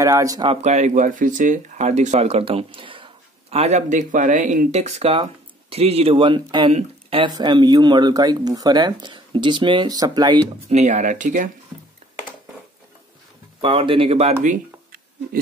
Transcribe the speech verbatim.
आज आपका एक बार फिर से हार्दिक स्वागत करता हूं। आज आप देख पा रहे हैं इंटेक्स का three zero one N F M you model का एक वूफर है जिसमें सप्लाई नहीं आ रहा है। ठीक है, पावर देने के बाद भी